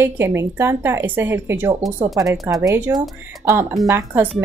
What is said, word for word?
que me encanta. Ese es el que yo uso para el cabello. um, MAC Cosmetics